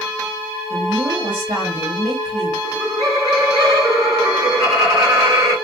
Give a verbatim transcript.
The mule was standing meekly.